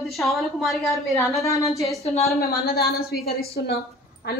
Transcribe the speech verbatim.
శ్యామల కుమారి గారు మీరు అన్నదానం చేస్తున్నారు, మేము అన్నదానం స్వీకరిస్తున్నాం.